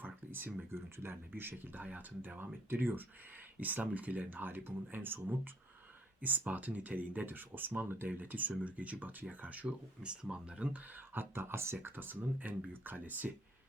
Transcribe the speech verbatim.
farklı isim ve görüntülerle bir şekilde hayatını devam ettiriyor. İslam ülkelerinin hali bunun en somut ispatı niteliğindedir. Osmanlı Devleti sömürgeci Batı'ya karşı Müslümanların, hatta Asya kıtasının en büyük kalesi